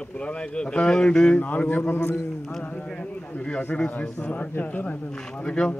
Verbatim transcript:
अटैडी